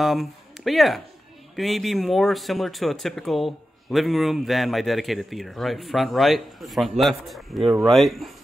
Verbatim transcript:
Um, but yeah, maybe more similar to a typical living room than my dedicated theater. All right, front right, front left, rear right,